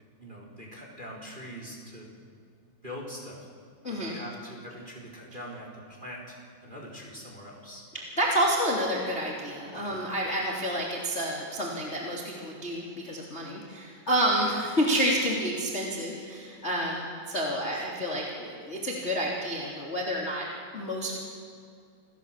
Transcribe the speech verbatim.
you know, they cut down trees to build stuff. They Mhm. have to every tree they cut down, they have to plant another tree somewhere else. That's also another good idea. Um, I I don't feel like it's, uh, something that most people would do because of money. Um, trees can be expensive, uh, so I I feel like it's a good idea, but whether or not most